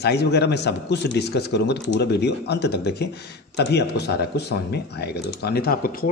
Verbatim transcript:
Size वगैरह मैं सब कुछ डिस्कस करूंगा, तो पूरा वीडियो अंत तक देखें, तभी आपको सारा कुछ समझ में आएगा दोस्तों। अन्यथा आपको थोड़ा